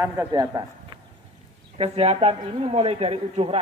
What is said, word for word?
Kesehatan. Kesehatan ini mulai dari ujung rambut